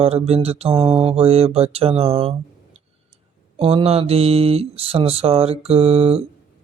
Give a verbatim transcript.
ਅਰਬਿੰਦ ਤੋਂ ਹੋਏ ਬਚਨ ਉਹਨਾਂ ਦੀ ਸੰਸਾਰਿਕ